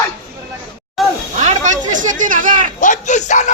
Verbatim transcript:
आठ पंचवीसशे तीन हजार पंचवीस